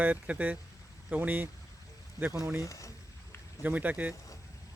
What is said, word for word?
খেতে। তো উনি দেখুন উনি জমিটাকে